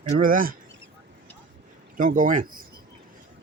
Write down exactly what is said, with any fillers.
Remember that? Don't go in.